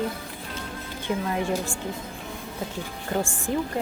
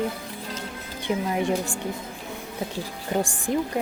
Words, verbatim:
чи мейджерівські такі кросівки.